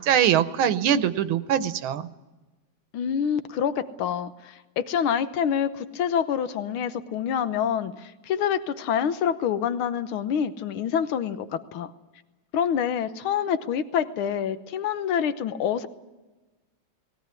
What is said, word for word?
각자의 역할 이해도도 높아지죠. 음, 그러겠다. 액션 아이템을 구체적으로 정리해서 공유하면 피드백도 자연스럽게 오간다는 점이 좀 인상적인 것 같아. 그런데 처음에 도입할 때 팀원들이 좀 어색한